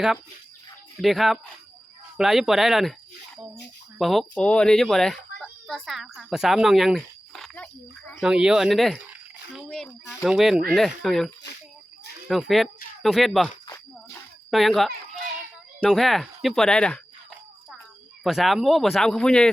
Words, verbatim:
ครับสวัสดีครับเวลาอยู่ปอได้แล้วเนี่ยปอหกโอ้อันนี้อยู่ปอได้ปอสามค่ะปอสามน้องยังเนี่ยน้องอิ๋วค่ะน้องอิ๋วอันนี้เด้น้องเว้นครับน้องเว้นอันนี้น้องยังน้องเฟสน้องเฟสบ่น้องยังก็น้องแพรอยู่ปอได้เด้อปอสามโอ้ปอสามเขาพูดยัง